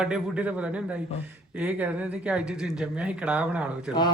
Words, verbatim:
ਸਾਡੇ ਬੁੱਢੇ ਤਾਂ ਪਤਾ ਨਹੀਂ ਹੁੰਦਾ ਸੀ ਇਹ ਕਹਿੰਦੇ ਸੀ ਕਿ ਅੱਜ ਦੇ ਦਿਨ ਜੰਮਿਆ ਸੀ ਕੜਾਹ ਬਣਾ ਲਓ ਚਲੋ